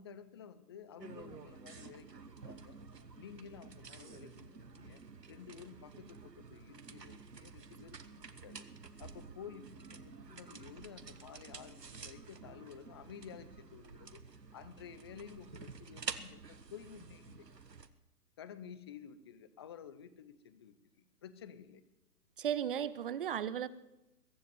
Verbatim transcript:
அந்த இடத்துல வந்து அவங்களோட வேலைக்கு இருக்காங்க. நீங்களும் அவங்க மேலே வேலைக்கு இருக்கீங்க. ரெண்டு பேரும் பக்கத்து பக்கத்தில் இடிச்சு ரெண்டு பேரும் இருக்காது. அப்போ போய் போது அந்த மாலை ஆறு மணி வரைக்கும் அந்த அலுவலகம் அமைதியாக சென்றிருக்கிறது. அன்றைய வேலையில் உங்களுக்கு எந்த தொய்வுமே இல்லை. கடமையை செய்து விட்டீர்கள். அவர் அவர் வீட்டுக்கு சென்று விட்டீர்கள். பிரச்சனை இல்லை. சரிங்க. இப்போ வந்து அலுவலக